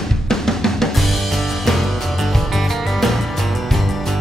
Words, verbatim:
(no speech)